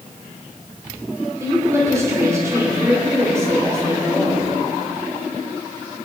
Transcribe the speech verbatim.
The eucalyptus trees change very curiously as they grow up.